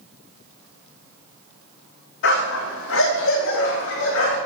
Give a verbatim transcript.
(no speech)